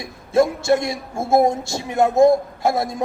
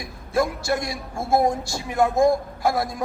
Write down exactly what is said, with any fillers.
영적인 무거운 짐이라고 하나님은